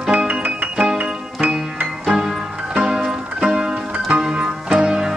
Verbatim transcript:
(no speech)